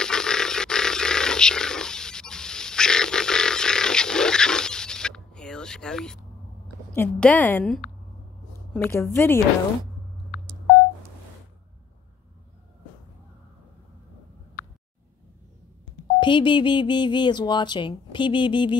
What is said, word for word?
And then make a video P B B B V is watching. P B B B